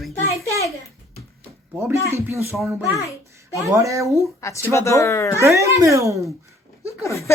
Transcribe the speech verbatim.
Pai, pega. Pobre pai. Que tem pinho sol no banheiro. Pai, agora é o ativador. Ativador. Bem, meu. Ih, cara.